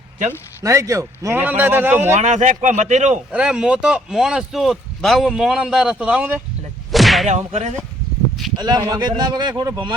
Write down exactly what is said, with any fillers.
ચમ નહીં કેવું મોહનમદાર તો મોણા છે કોઈ મતીરો અરે મો તો મોણસ છું દાવ મોહનમદાર રસ્તો દાવ દે એટલે અરે આમ કરે છે એટલે મગજ ના બગાય ખોટો ભમા